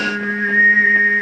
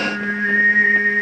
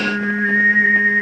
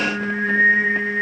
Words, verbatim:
(no speech)